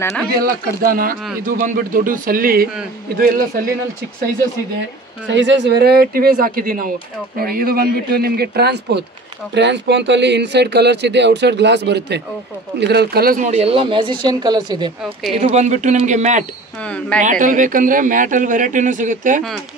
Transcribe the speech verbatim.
ಇದೆಲ್ಲ ಕಡ್ದಾನ, ಇದು ಬಂದ್ಬಿಟ್ಟು ದೊಡ್ಡ ಸಲ್ಲಿ, ಇದು ಎಲ್ಲ ಸಲ್ಲಿನಲ್ಲಿ ಚಿಕ್ಕ ಸೈಜಸ್ ಇದೆ. ಸೈಜಸ್ ವೆರೈಟಿ ವೈಸ್ ಹಾಕಿದೀವಿ ನಾವು ನೋಡಿ. ಇದು ಬಂದ್ಬಿಟ್ಟು ನಿಮ್ಗೆ ಟ್ರಾನ್ಸ್ಪೋತ್ ಟ್ರಾನ್ಸ್ಪೋತ್ ಅಲ್ಲಿ ಇನ್ಸೈಡ್ ಕಲರ್ಸ್ ಇದೆ, ಔಟ್ಸೈಡ್ ಗ್ಲಾಸ್ ಬರುತ್ತೆ. ಇದ್ರಲ್ಲಿ ಕಲರ್ಸ್ ನೋಡಿ ಎಲ್ಲ ಮ್ಯಾಜಿಷಿಯನ್ ಕಲರ್ಸ್ ಇದೆ. ಇದು ಬಂದ್ಬಿಟ್ಟು ನಿಮ್ಗೆ ಮ್ಯಾಟ್ ಮ್ಯಾಟ್ ಅಲ್ಲಿ ಬೇಕಂದ್ರೆ ಮ್ಯಾಟ್ ಅಲ್ಲಿ ವೆರೈಟಿನೂ ಸಿಗುತ್ತೆ.